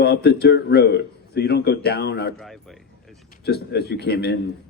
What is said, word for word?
Go up the dirt road, so you don't go down our driveway, as, just as you came in